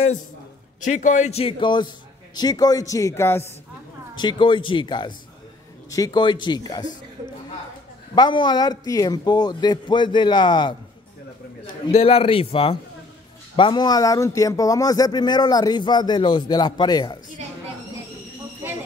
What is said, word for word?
Chicos y chicos, chicos y chicas, chicos y chicas, chicos y chicas. Vamos a dar tiempo después de la, de la rifa. Vamos a dar un tiempo. Vamos a hacer primero la rifa de, los, de las parejas.